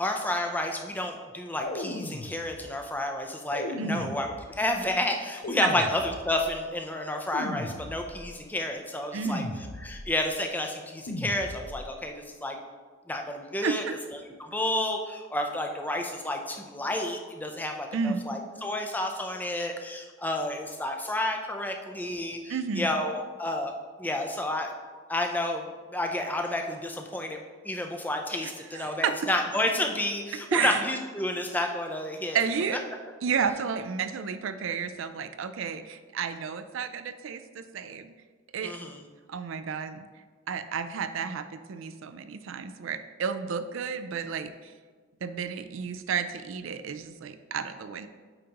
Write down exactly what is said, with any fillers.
our fried rice, we don't do like peas and carrots in our fried rice. It's like, no, I don't have that. We have like other stuff in, in, in our fried rice, but no peas and carrots. So it's like, yeah, the second I see peas and carrots, I was like, okay, this is like not gonna be good. This is gonna be bull. Or if like the rice is like too light, it doesn't have like enough like soy sauce on it. Uh, it's not fried correctly. You know, uh, yeah. So I I know I get automatically disappointed even before I taste it to know that it's not going to be what I'm used to and it's not going to hit. And you you have to like mentally prepare yourself like, okay, I know it's not gonna taste the same. It hmm oh my God. I, I've had that happen to me so many times where it'll look good, but like the minute you start to eat it, it's just like out of the window.